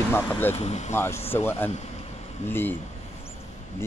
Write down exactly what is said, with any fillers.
ما قبل ألفين واثناعش سواء